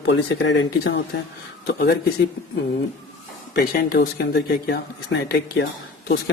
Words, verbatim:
Polysaccharide antigen होते हैं। तो अगर किसी पेशेंट है उसके अंदर क्या किया, इसने अटैक किया तो उसके